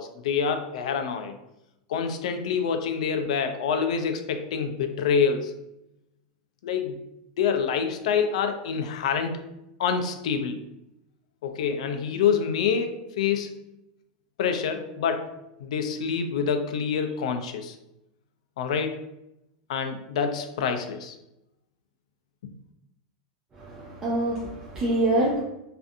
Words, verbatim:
They are paranoid, constantly watching their back, always expecting betrayals. Like their lifestyle are inherent unstable. Okay, and heroes may face pressure, but they sleep with a clear conscience. All right, and that's priceless. A clear